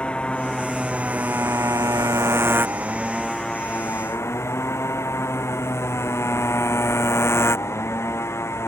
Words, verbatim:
(no speech)